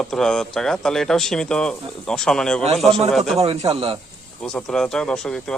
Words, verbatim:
সত্তর হাজার টাকা, তাহলে এটাও সীমিত সম্মানীয় করবেন দর্শক ভাইদের ইনশাআল্লাহ। পঁচাত্তর হাজার টাকা দর্শক দেখতে